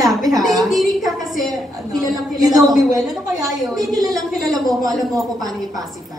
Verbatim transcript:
Sabi ha? Hindi, hindi rin ka kasi ano, kilalang kilala you know me well. Ano kaya yun? Hindi kilalang kilala mo ko, alam mo ako paano ipacify.